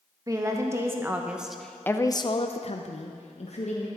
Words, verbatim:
For eleven days in August, every soul of the company, including